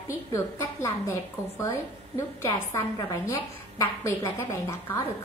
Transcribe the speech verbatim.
biết được cách làm đẹp cùng với nước trà xanh rồi bạn nhé. Đặc biệt là các bạn đã có được